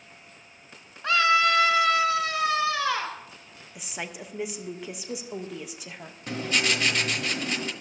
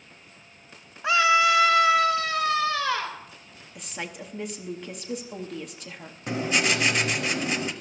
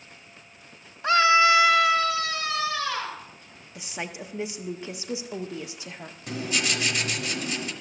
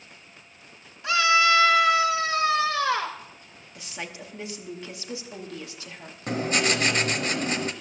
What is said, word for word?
The sight of Miss Lucas was odious to her.